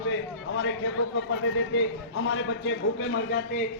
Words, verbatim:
हमारे खेतों को पर्दे देते, हमारे बच्चे भूखे मर जाते।